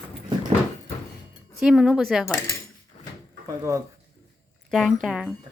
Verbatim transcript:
ชิมมึงนู้นบ่เสือข่อยข่อยก็จางจาง